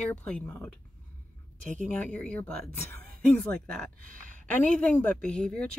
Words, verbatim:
airplane mode, taking out your earbuds, things like that. Anything but behavior change.